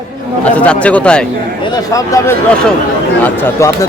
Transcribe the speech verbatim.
আচ্ছা যাচ্ছে কোথায়? সব যাবে যশোর। আচ্ছা তো আপনার